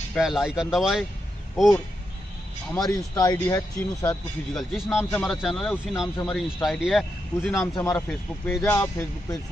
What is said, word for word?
Bell icon दबाए। और हमारी इंस्टा आईडी है चीनू सैदपुर फिजिकल। जिस नाम से हमारा चैनल है उसी नाम से हमारी इंस्टा आईडी है, उसी नाम से हमारा फेसबुक पेज है। आप फेसबुक पेज